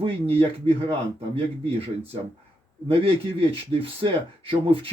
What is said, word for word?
винні як мігрантам, як біженцям, навіки вічні все, що ми вчили.